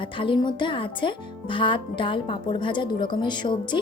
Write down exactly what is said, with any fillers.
থালির মধ্যে আছে ভাত, ডাল, পাঁপড় ভাজা, দু রকমের সবজি